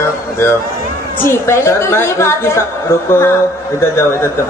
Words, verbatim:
जी पहले तो ये बात है, रुको इधर जाओ, इधर जाओ।